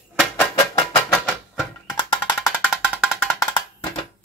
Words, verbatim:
(no speech)